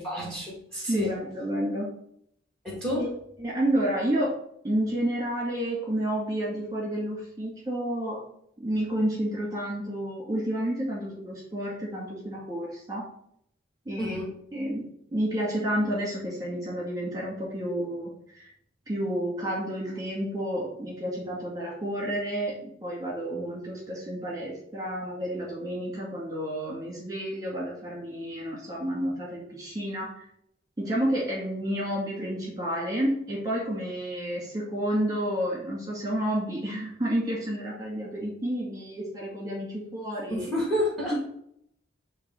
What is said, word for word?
Faccio. Sì. Bello, bello. E tu? E allora io in generale come hobby al di fuori dell'ufficio mi concentro tanto, ultimamente tanto sullo sport, tanto sulla corsa e, Mhm. e mi piace tanto adesso che sta iniziando a diventare un po' più, più caldo il tempo, mi piace tanto andare a correre, poi vado molto spesso in palestra, magari la domenica quando mi sveglio vado a farmi, non so, una nuotata in piscina. Diciamo che è il mio hobby principale e poi come secondo, non so se è un hobby, ma mi piace andare a fare gli aperitivi, stare con gli amici fuori.